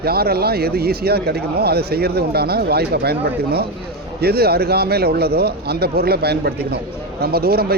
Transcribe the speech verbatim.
யாரெல்லாம் எது ஈஸியாக கிடைக்குமோ அதை செய்கிறது உண்டான வாய்ப்பை பயன்படுத்திக்கணும். எது அருகாமையில் உள்ளதோ அந்த பொருளை பயன்படுத்திக்கணும். ரொம்ப தூரம் போய்